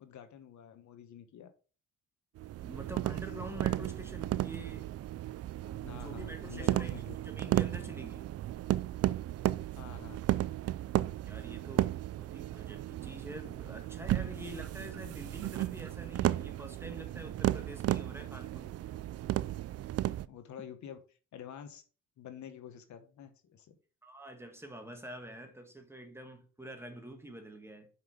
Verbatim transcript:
उद्घाटन हुआ है, मोदी जी ने किया। मतलब अंडरग्राउंड मेट्रो स्टेशन, ये जो भी मेट्रो स्टेशन रहेगी जमीन के अंदर चलेगी। हाँ हाँ यार ये तो चीज़ है, अच्छा है यार। ये लगता है शायद दिल्ली की तरफ भी ऐसा नहीं है, ये फर्स्ट टाइम लगता है उत्तर प्रदेश में हो रहा है कानपुर। वो थोड़ा यूपी अब एडवांस बनने की कोशिश कर रहा है ऐसे। हाँ जब से बाबा साहब है तब से तो एकदम पूरा रंग रूप ही बदल गया है।